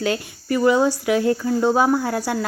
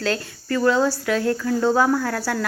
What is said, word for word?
पिवळं वस्त्र हे खंडोबा महाराजांना